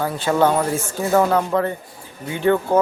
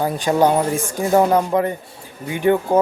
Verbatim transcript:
ইনশাল্লাহ আমাদের স্ক্রিনে দেওয়া নাম্বারে ভিডিও কল